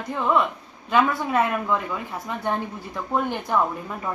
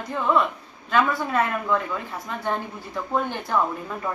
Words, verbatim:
थियो हो राम्रोसँग राखेर गरेको हो नि खासमा जानी बुझी त कसले चाहिँ हौडेमा